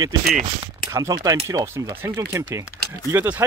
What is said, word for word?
했듯이 감성 따윈 필요 없습니다. 생존 캠핑 이것도 살